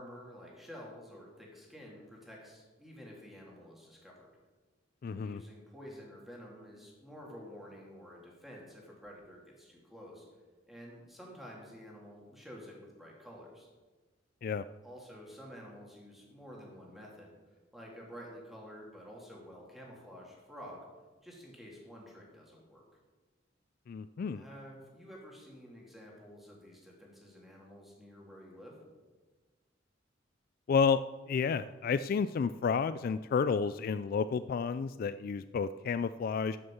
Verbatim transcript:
armor like shells or thick skin protects even if the animal is discovered. Mm-hmm. Using poison or venom is more of a warning or a defense if a predator gets too close, and sometimes the animal shows it with bright colors. Yeah. Also, some animals use more than one method, like a brightly colored but also well camouflaged frog, just in case one trick doesn't work. Hmm. Have you ever seen examples of these defenses in animals near where you live? Well, yeah, I've seen some frogs and turtles in local ponds that use both camouflage